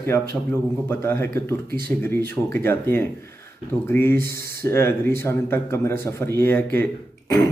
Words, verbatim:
कि आप सब लोगों को पता है कि तुर्की से ग्रीस होके जाते हैं, तो ग्रीस ग्रीस आने तक का मेरा सफ़र ये है कि